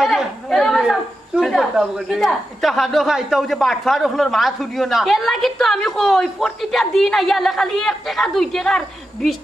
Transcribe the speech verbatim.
ইটা খাদ্য খা ইটা যে বাটফা রখলোর মা থুদিও না এর লাগি তো আমি কই প্রতিটা দিন আইয়া খালি এক টাকা দুই টাকার বিশ